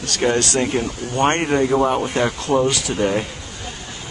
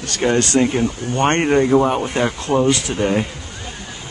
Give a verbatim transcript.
This guy's thinking, why did I go out with that clothes today?